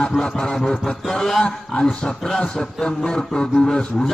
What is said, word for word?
आपला पराभव पत्करला आणि सतरा सप्टेंबर तो दिवस